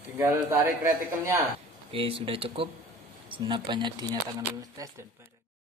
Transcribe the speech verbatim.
Tinggal tarik retikelnya. Oke, sudah cukup. Senapannya dinyatakan lulus tes dan barang.